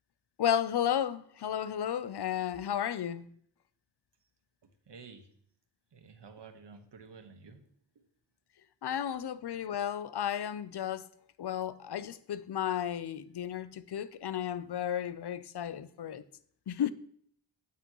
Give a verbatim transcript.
Well, hello, hello, hello. Uh, how are you? Hey, hey, how are you? I'm pretty well, and you? I am also pretty well. I am just, well, I just put my dinner to cook and I am very, very excited for it.